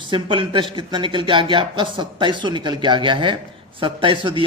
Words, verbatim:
simple interest कितना निकल के आ गया आपका, सत्ताईस सौ निकल के आ गया है, सत्ताईस सौ दिया